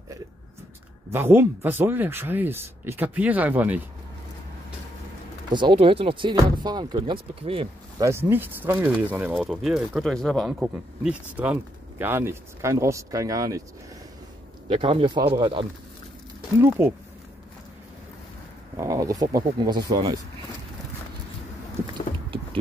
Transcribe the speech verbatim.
Äh, warum? Was soll der Scheiß? Ich kapiere einfach nicht. Das Auto hätte noch zehn Jahre fahren können, ganz bequem. Da ist nichts dran gewesen an dem Auto. Hier, ihr könnt euch selber angucken. Nichts dran, gar nichts. Kein Rost, kein gar nichts. Der kam hier fahrbereit an. Lupo. Ja, sofort mal gucken, was das für einer ist.